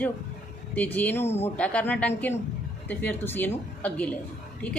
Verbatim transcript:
ਜੋ ਤੇ ਜੇ ਇਹਨੂੰ ਮੋਟਾ ਕਰਨਾ ਟਾਂਕੇ ਨੂੰ ਤੇ ਫਿਰ ਤੁਸੀਂ ਇਹਨੂੰ ਅੱਗੇ ਲੈ ਜਾਓ। ਠੀਕ ਹੈ।